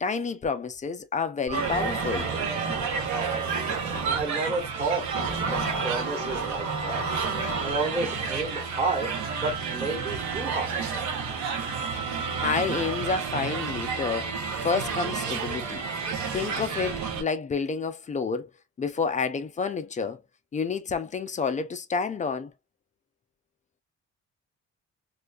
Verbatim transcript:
Tiny promises are very powerful. I never thought promises like that. I always aimed high, but maybe too high. High aims are fine later. First comes stability. Think of it like building a floor before adding furniture. You need something solid to stand on.